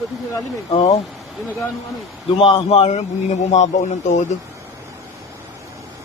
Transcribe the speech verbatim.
Pati sa lalim eh. Oo. Yung nag-ano ano eh. Dumahama, ano, hindi na bumabaw ng todo.